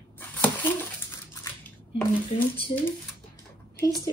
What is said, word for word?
Okay, and we're going to paste it